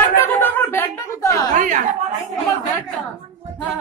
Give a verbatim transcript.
ব্যাগটা কোথায়? আমার ব্যাগটা